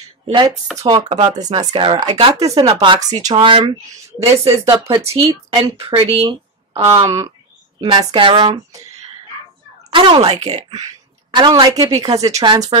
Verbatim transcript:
Let's talk about this mascara. I got this in a BoxyCharm. This is the Petite and Pretty um, mascara. I don't like it. I don't like it because it transfers